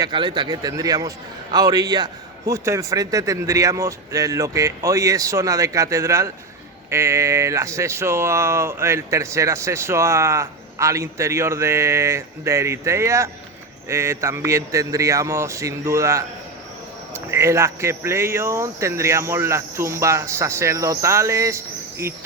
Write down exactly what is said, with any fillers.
caleta que tendríamos a orilla. Justo enfrente tendríamos eh, lo que hoy es zona de catedral, eh, el acceso, a, el tercer acceso a, al interior de, de Eritrea. Eh, también tendríamos sin duda el Askepleion, tendríamos las tumbas sacerdotales y